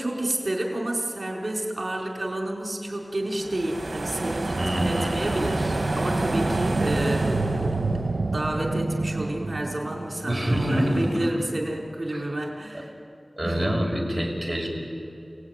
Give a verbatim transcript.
Çok isterim ama serbest ağırlık alanımız çok geniş değil. Yani seni tatmin etmeyebilir. Ama tabii ki e, davet etmiş olayım her zaman misafir olarak. Beklerim seni kulübüme. Öyle mi? Bir te- te-